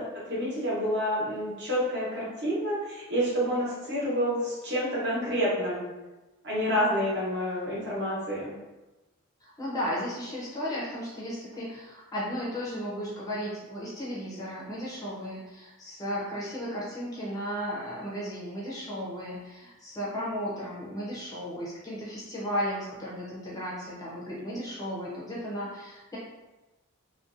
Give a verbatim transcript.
потребителя была, м, чёткая картина, и чтобы он ассоциировал с чем-то конкретным, а не разные там, э, информации. Ну да, здесь еще история в том, что если ты одно и то же ему будешь говорить в из телевизора: "Мы дешевые", с красивой картинки на, э, магазине: "Мы дешевые", с промоутером: "Мы дешевые", с каким-то фестивалем, с которым нет интеграции, там он говорит: "Мы дешевые", то где-то на